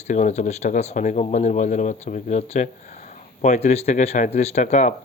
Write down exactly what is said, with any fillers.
থেকে উনচল্লিশ টাকা। সনি কোম্পানির ব্রয়লার বাচ্চা বিক্রি হচ্ছে পঁয়ত্রিশ থেকে সাঁত্রিশ টাকা।